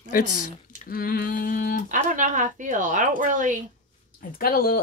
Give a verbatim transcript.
It's... Mm, I don't know how I feel. I don't really... It's got a little...